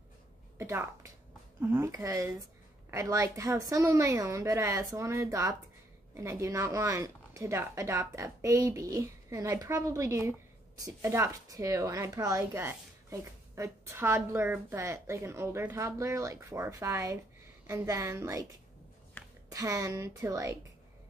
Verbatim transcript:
adopt. Mm-hmm. Because I'd like to have some of my own, but I also want to adopt, and I do not want to do adopt a baby. And I'd probably do t adopt two, and I'd probably get like a toddler, but like an older toddler, like four or five, and then like ten to like